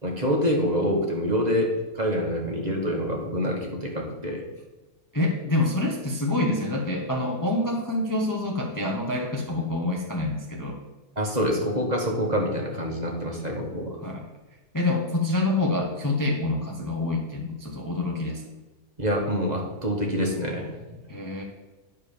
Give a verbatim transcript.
まあ、協定校が多くて無料で海外の大学に行けるというのが僕の中で結構でかくて。え、でもそれってすごいですね。だって、あの、音楽環境創造科ってあの大学しか僕は思いつかないんですけど。あ、そうです。ここかそこかみたいな感じになってます、最後の方は。はい。え、でもこちらの方が協定校の数が多いっていうのはちょっと驚きです。いや、もう圧倒的ですね。へ